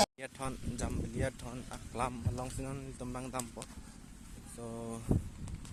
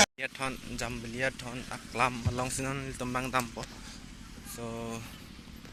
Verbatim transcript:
Thon jam belia thon aklam along sinon tombang tampo so